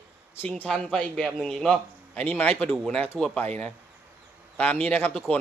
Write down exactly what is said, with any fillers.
ชิงชันไปอีกแบบหนึ่งอีกเนาะอันนี้ไม้ประดู่นะทั่วไปนะตามนี้นะครับทุกคน